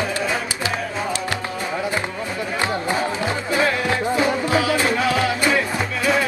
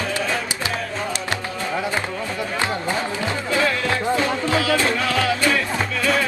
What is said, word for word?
(no speech)